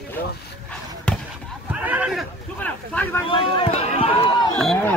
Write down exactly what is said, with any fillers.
Halo.